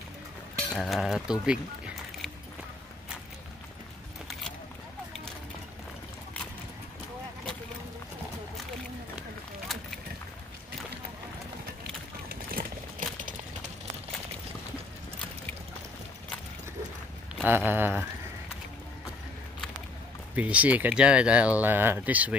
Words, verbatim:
uh, tubig. Uh, busy ka dyan dahil uh, this week